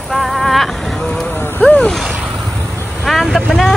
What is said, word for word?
Pak. Huh. Mantep bener.